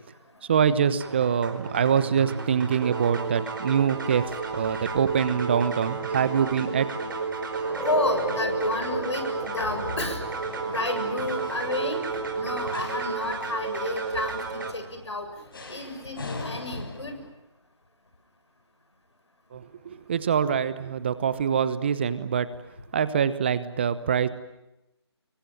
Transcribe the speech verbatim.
So I just uh, I was just thinking about that new cafe uh, that opened downtown. Have you been at? Oh, that one with the bright blue away? No, I have not had a chance to check it out. Is it any good? It's all right. The coffee was decent, but I felt like the price